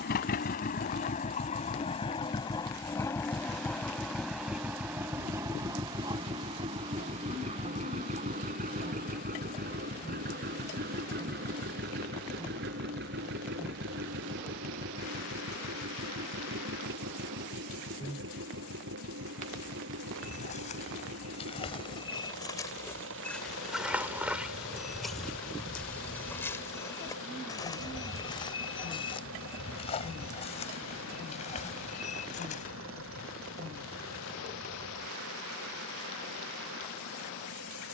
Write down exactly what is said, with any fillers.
(no speech)